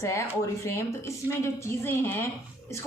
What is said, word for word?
है ओरिफ्लेम। तो इसमें जो चीज़ें हैं इसको